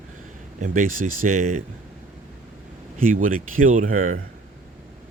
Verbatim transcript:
and basically said he would have killed her